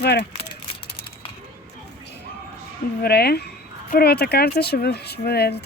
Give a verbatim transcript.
Горе. Добре. Първата карта ще бъде, ще бъде